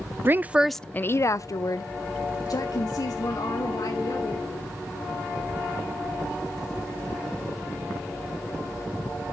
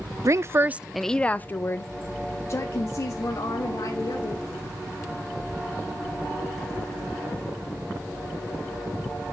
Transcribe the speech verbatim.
Drink first and eat afterward. Judkins seized one arm and I the other.